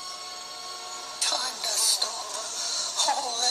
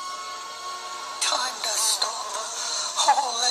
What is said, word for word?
Time to stop. Holy